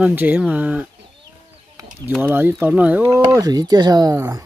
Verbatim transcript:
anh chị mà vừa lại tao nói ô rồi chia sao